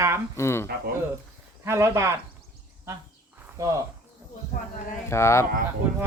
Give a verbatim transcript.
สามครับผมห้าร้อยบาทนะก็ครับ